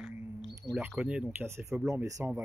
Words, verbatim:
on les reconnaît, donc il y a ces feux blancs, mais ça on va